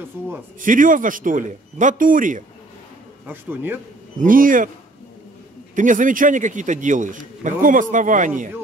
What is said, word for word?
У вас. Серьезно, что ли? В натуре. А что, нет? Нет. Ты мне замечания какие-то делаешь? Я На каком основании?